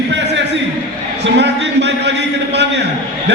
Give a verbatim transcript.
P S S I semakin baik lagi ke depannya.